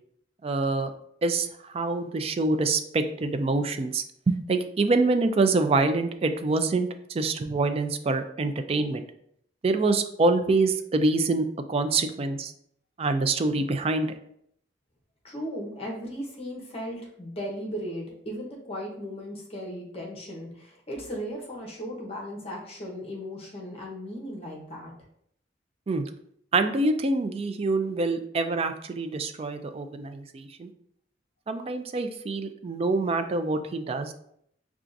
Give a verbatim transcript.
uh, is how the show respected emotions. Like, even when it was a violent, it wasn't just violence for entertainment. There was always a reason, a consequence, and a story behind it. True, every scene felt deliberate. Even the quiet moments carried tension. It's rare for a show to balance action, emotion, and meaning like that. Hmm. And do you think Gi Hyun will ever actually destroy the organization? Sometimes I feel no matter what he does,